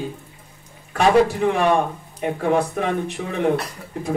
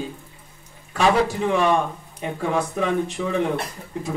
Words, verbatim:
కాబట్టి నువ్వు ఆ యొక్క వస్త్రాన్ని చూడలేవు. ఇప్పుడు